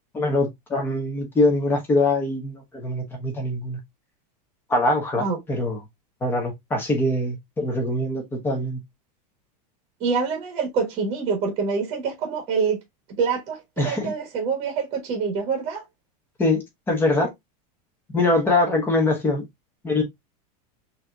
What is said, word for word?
No me lo he transmitido en ninguna ciudad y no creo que me lo transmita ninguna. Ojalá, ojalá, pero ahora no. Así que te lo recomiendo totalmente. Y háblame del cochinillo, porque me dicen que es como el plato estrella de Segovia, es el cochinillo, ¿es verdad? Sí, es verdad. Mira, otra recomendación. El